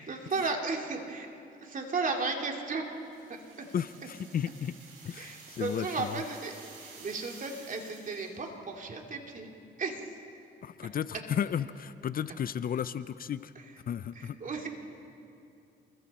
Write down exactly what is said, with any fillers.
C'est ça la, c'est ça la vraie question. Ça se trouve, en fait, les chaussettes, elles c'était les portes pour fuir tes pieds. Peut-être, peut-être que c'est une relation toxique. Oui.